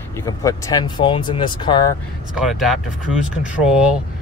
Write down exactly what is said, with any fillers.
You can put ten phones in this car. It's got adaptive cruise control.